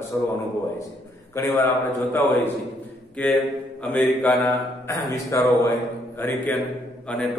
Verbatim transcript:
અસરો અનુભવાય છે. ઘણીવાર આપણે જોતા હોઈએ છીએ કે અમેરિકાના વિસ્તારો હોય હરિકેન અને